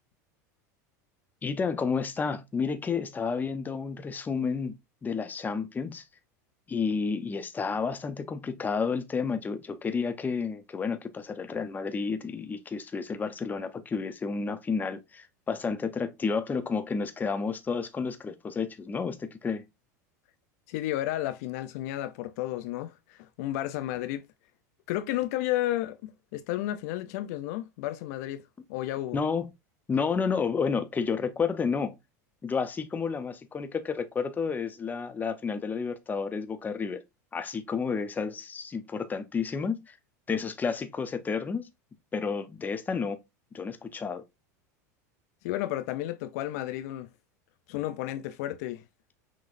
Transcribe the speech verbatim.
Ethan, ¿cómo está? Mire que estaba viendo un resumen de las Champions y, y está bastante complicado el tema. Yo, yo quería que, que, bueno, que pasara el Real Madrid y, y que estuviese el Barcelona para que hubiese una final bastante atractiva, pero como que nos quedamos todos con los crespos hechos, ¿no? ¿Usted qué cree? Sí, digo, era la final soñada por todos, ¿no? Un Barça-Madrid. Creo que nunca había estado en una final de Champions, ¿no? Barça-Madrid. O ya hubo. No, no, no, no. Bueno, que yo recuerde, no. Yo así como la más icónica que recuerdo es la, la final de la Libertadores Boca River. Así como de esas importantísimas, de esos clásicos eternos, pero de esta no, yo no he escuchado. Sí, bueno, pero también le tocó al Madrid un, pues, un oponente fuerte.